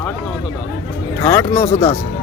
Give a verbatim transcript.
अठाहठ नौ सौ दस।